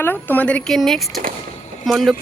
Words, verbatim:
চলো তোমাদেরকে নেক্সট মণ্ডপ